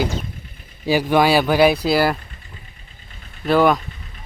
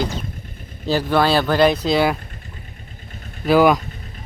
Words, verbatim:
એક જો અહીંયા ભરાય છે જો